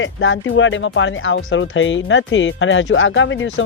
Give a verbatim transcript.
દાંતીવાડા ડેમમાં પાણીની આવક શરૂ થઈ નથી અને હજુ આગામી દિવસોમાં